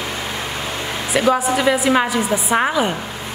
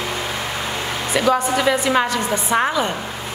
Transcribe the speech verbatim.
Você gosta de ver as imagens da sala?